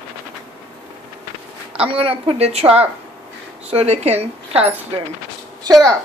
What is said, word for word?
I'm gonna put the trap so they can catch them. Shut up.